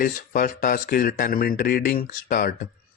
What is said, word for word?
First task is ten minute reading. Start.